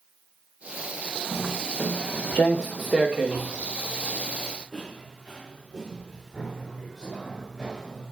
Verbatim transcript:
Tenth staircase.